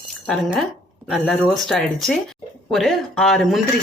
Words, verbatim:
பாருங்க நல்லா ரோஸ்ட் ஆயிடுச்சு. ஒரு ஆறு முந்திரி